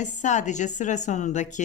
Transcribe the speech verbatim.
Sadece sıra sonundaki